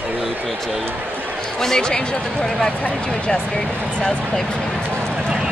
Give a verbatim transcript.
I really can't tell you. When they changed up the quarterbacks, how did you adjust? Very different styles of play between the two.